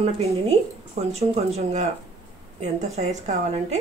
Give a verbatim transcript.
ఉన్న పిండిని కొంచెం కొంచెంగా ఎంత సైజ్ కావాలంటే